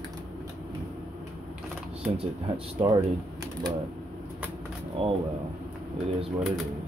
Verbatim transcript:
since it had started, but oh well, it is what it is.